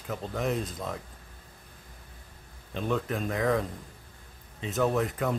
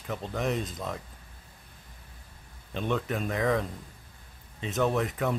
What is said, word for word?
a couple days, like, and looked in there, and he's always come